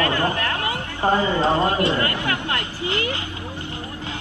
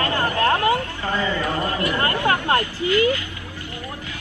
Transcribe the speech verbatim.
Eine Erwärmung. Einfach mal tief